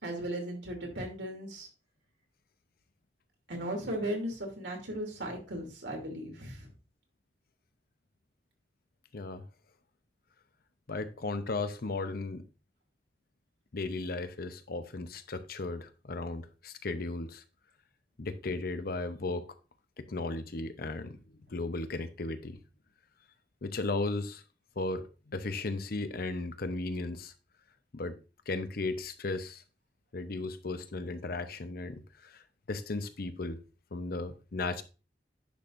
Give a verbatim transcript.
as well as interdependence, and also awareness of natural cycles, I believe. Yeah. By contrast, modern daily life is often structured around schedules dictated by work, technology, and global connectivity, which allows for efficiency and convenience but can create stress, reduce personal interaction, and distance people from the nat-